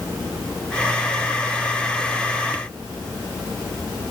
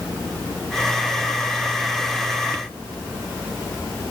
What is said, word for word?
(no speech)